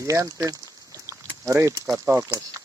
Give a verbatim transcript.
клієнти. Рибка також